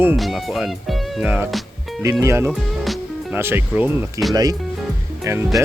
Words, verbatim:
nga kuan nga linya no, na siya chrome nga kilay, and then